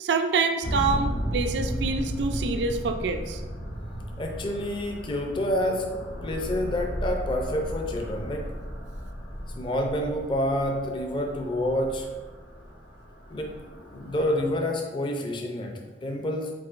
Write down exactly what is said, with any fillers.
Sometimes calm places feels too serious for kids. Actually, Kyoto has places that are perfect for children, like small bamboo path, river to watch. Like the river has koi fish in it. Temples